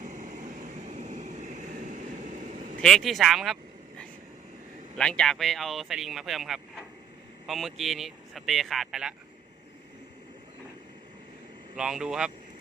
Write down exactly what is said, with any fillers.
เทคที่สามครับหลังจากไปเอาสลิงมาเพิ่มครับเพราะเมื่อกี้นี้สเตย์ขาดไปแล้วลองดูครับ